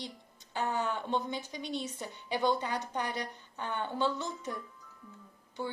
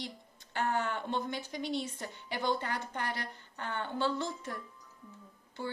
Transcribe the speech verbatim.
uh, o movimento feminista é voltado para uh, uma luta